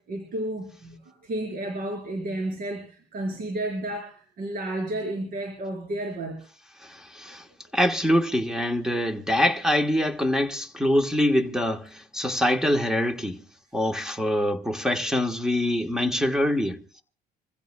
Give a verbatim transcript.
it to think about themselves, consider the larger impact of their work. Absolutely, and uh, that idea connects closely with the societal hierarchy of uh, professions we mentioned earlier.